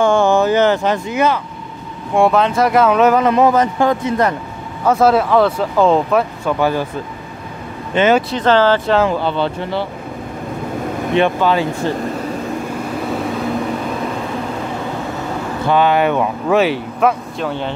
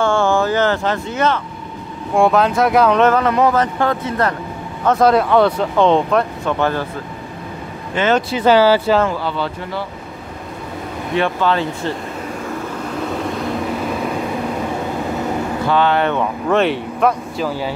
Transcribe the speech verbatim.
哦，一月三十一号，末班车刚好瑞芳的末班车进站了。二十二点二十二分，首发就是。也有七三二七三五阿法全都一二八零次，开往瑞芳，就沿。